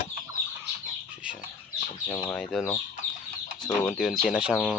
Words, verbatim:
Ito siya mga idol, no? So unti-unti na siyang